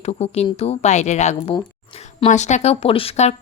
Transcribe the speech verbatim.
টুকু কিন্তু বাইরে রাখবো। মাছটাকেও পরিষ্কার